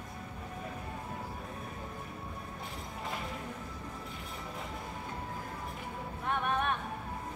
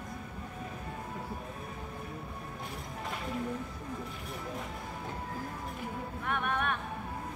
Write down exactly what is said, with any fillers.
வா வா வா